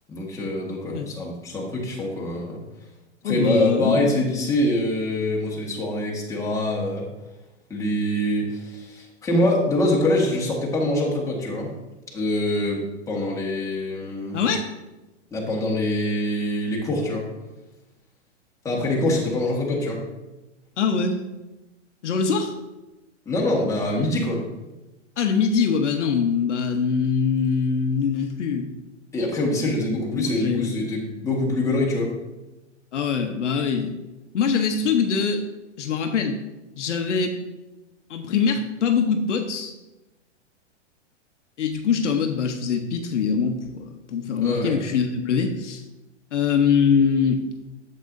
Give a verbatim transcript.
Donc heu, donc ouais, c'est un c'est un peu kiffant, quoi. Après, bah, Oui. pareil, tu sais, lycée, heu, bon, c'est les soirées et cetera, heu, les après moi, de base, au collège, je sortais pas manger entre potes, tu vois? Heu, pendant les, Ah ouais? mmh, bah, pendant les les cours, tu vois? Enfin, après les cours, je sortais pas manger entre potes, tu vois? Ah ouais. Genre le soir? Non, non, bah, à midi, quoi. Ah, le midi, ouais, bah non, bah, mm, nous non plus. Et après, au lycée, je le faisais beaucoup plus et du coup, Manger. c'était beaucoup plus gaulerie, tu vois? Ah ouais, bah oui. Moi, j'avais ce truc de. Je me rappelle, j'avais en primaire pas beaucoup de potes. Et du coup, j'étais en mode, bah, je faisais pitre, évidemment, pour, euh, pour me faire Ouais, remarquer, vu que je ouais. suis de W. Euh,